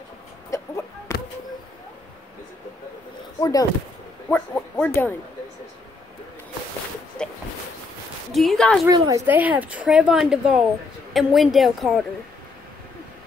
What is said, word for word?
We're done. We're, we're, we're done. Do you guys realize they have Trevon Duvall and Wendell Carter?